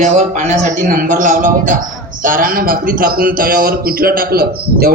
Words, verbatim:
तव्यावर पाण्यासाठी नंबर लावला होता. तारानं भाकरी थापून तव्यावर पिठलं टाकलं.